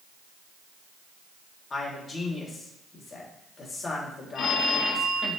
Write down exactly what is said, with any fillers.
"I am a genius," he said, "the son of the daughter of Prince."